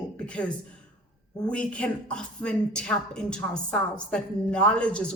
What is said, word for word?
because we can often tap into ourselves. That knowledge is